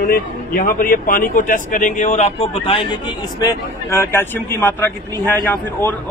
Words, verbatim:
यहाँ पर ये पानी को टेस्ट करेंगे और आपको बताएंगे कि इसमें कैल्शियम की मात्रा कितनी है या फिर और